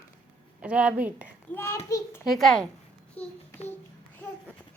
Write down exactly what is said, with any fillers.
Rabbit. हे काय?